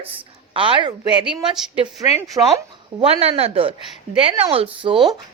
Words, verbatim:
words are very much different from one another. Then also